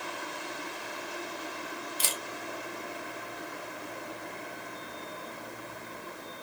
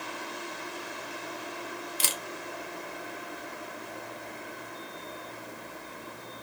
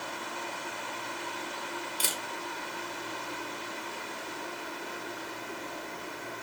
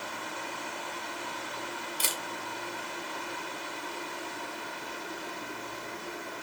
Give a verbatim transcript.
(no speech)